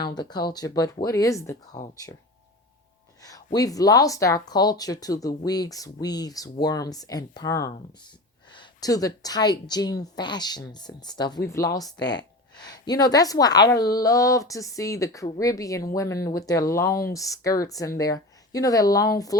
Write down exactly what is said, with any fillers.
the culture, but what is the culture? We've lost our culture to the wigs, weaves, worms, and perms, to the tight jean fashions and stuff. We've lost that. You know, that's why I love to see the Caribbean women with their long skirts and their, you know, their long